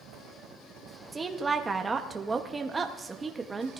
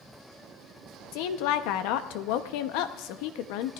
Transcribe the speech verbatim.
Seemed like I'd ought to woke him up so he could run